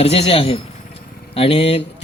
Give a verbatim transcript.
गरजेचे आहेत आणि